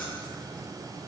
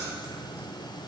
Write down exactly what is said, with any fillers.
(no speech)